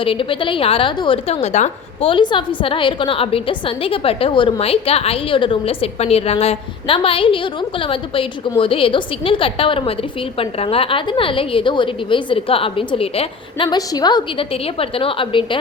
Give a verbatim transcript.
ரெண்டு பேத்துல யாராவது ஒருத்தவங்க தான் போலீஸ் ஆஃபீஸராக இருக்கணும் அப்படின்ட்டு சந்தேகப்பட்டு ஒரு மைக்கை ஐலியோட ரூமில் செட் பண்ணிடுறாங்க. நம்ம ஐலியோ ரூம்குள்ளே வந்து போயிட்டு இருக்கும்போது ஏதோ சிக்னல் கட்டாக வர மாதிரி ஃபீல் பண்ணுறாங்க. அதனால ஏதோ ஒரு டிவைஸ் இருக்கா அப்படின்னு சொல்லிட்டு நம்ம சிவாவுக்கு இதை தெரியப்படுத்தணும் அப்படின்ட்டு